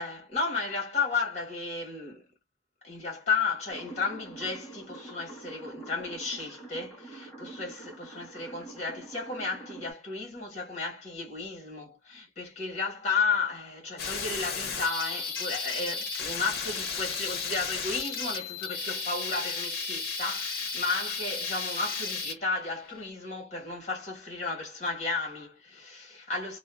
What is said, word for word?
no, ma in realtà guarda che mh, in realtà, cioè, entrambi i gesti possono essere, entrambe le scelte possono essere, possono essere considerate sia come atti di altruismo sia come atti di egoismo, perché in realtà, eh, cioè, togliere la vita è, è un atto che può essere considerato egoismo, nel senso perché ho paura per me stessa, ma anche, diciamo, un atto di pietà, di altruismo per non far soffrire una persona che ami. Allo